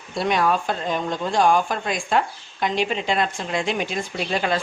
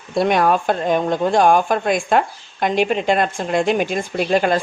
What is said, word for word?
எல்லாமே ஆஃபர், உங்களுக்கு வந்து ஆஃபர் ப்ரைஸ் தான். கண்டிப்பாக ரிட்டர்ன் ஆப்ஷன் கிடையாது. மெட்டீரியல்ஸ் பிடிக்கல, கலர்ஸ்